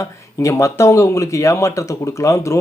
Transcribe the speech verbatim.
இங்கே மற்றவங்க உங்களுக்கு ஏமாற்றத்தை கொடுக்கலாம், துரோ